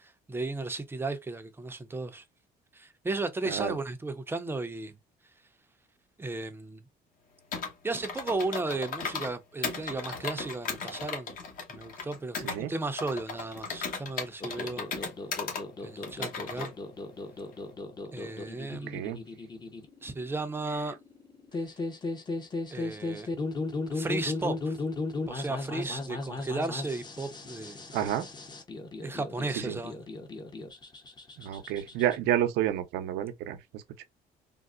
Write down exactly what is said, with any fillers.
de Inner City Live, que es la que conocen todos. Esos tres Ah, álbumes estuve escuchando y... eh, y hace poco uno de música electrónica más clásica me pasaron, que me gustó, pero un ¿sí? tema solo nada más. Déjame ver si veo el chat acá. Eh, se llama eh, Freeze Pop, o sea, freeze de congelarse y pop de, Ajá. es japonés esa banda. Ah, ok. Ya, ya lo estoy anotando, ¿vale? Para escuchar.